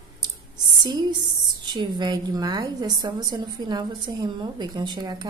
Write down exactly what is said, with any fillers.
Se tiver demais, é só você no final você remover, quando chegar a